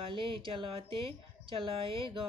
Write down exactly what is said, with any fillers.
चलाते चलाएगा।